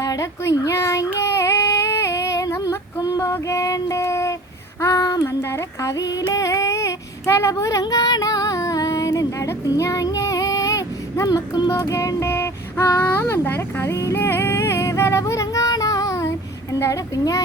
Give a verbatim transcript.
കുഞ്ഞാങ്ങേ നമ്മക്കും പോകേണ്ടേ ആ മന്ദാര കവിയില് വെലപുരം കാണാൻ. എന്താട കുഞ്ഞാങ്ങേ നമ്മക്കും പോകേണ്ടേ ആ മന്ദാര കവിയില് വെലപുരം കാണാൻ. എന്താട കുഞ്ഞാ